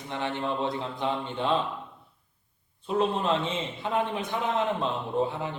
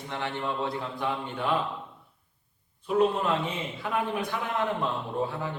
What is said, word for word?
하나님 아버지 감사합니다. 솔로몬 왕이 하나님을 사랑하는 마음으로 하나님